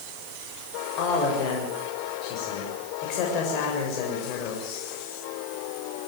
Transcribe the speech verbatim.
All of them, she said, except us adders and the turtles.